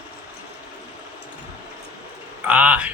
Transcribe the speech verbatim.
Ah.